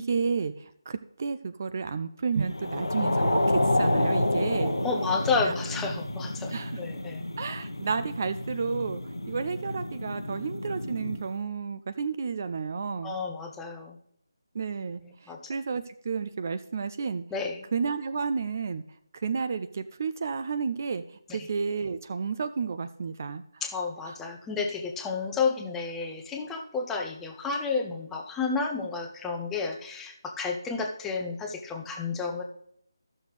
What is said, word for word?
이게 그때 그거를 안 풀면 또 나중에 서먹해지잖아요 이게. 어 맞아요, 맞아요, 맞아요. 네 예. 날이 갈수록 이걸 해결하기가 더 힘들어지는 경우가 생기잖아요. 어 맞아요. 네. 네 맞아. 그래서 지금 이렇게 말씀하신 네. 그날의 화는 그날에 이렇게 풀자 하는 게 네. 되게 정석인 것 같습니다. 어 맞아요. 근데 되게 정석인데 생각보다 이게 화를 뭔가 화나 뭔가 그런 게 막 갈등 같은 사실 그런 감정을